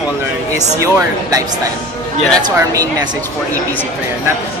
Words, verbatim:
is your lifestyle. Yeah. And that's our main message for A B C Prayer. Not